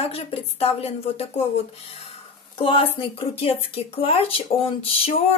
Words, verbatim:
Также представлен вот такой вот классный крутецкий клатч, он черный.